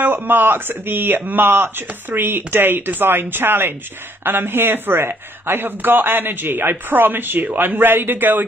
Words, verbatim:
marks the March three-day design challenge, and I'm here for it. I have got energy, I promise you. I'm ready to go again.